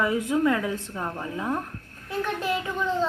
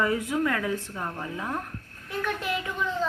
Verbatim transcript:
Praise medals కావాలా? ఇంకా date కూడా